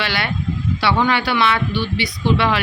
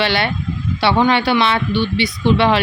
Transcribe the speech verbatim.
বেলায় তখন হয়তো মা দুধ বিস্কুট বা